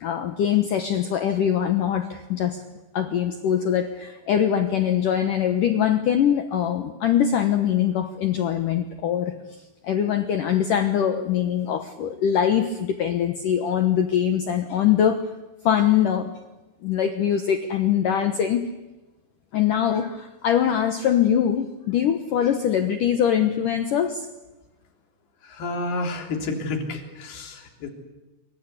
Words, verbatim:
uh, game sessions for everyone, not just a game school, so that everyone can enjoy and everyone can um, understand the meaning of enjoyment, or everyone can understand the meaning of life dependency on the games and on the fun, uh, like music and dancing. And now I want to ask from you, do you follow celebrities or influencers? Ah, it's a good. It,